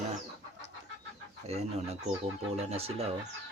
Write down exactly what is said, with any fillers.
Ayan o, nagkukumpulan na sila o.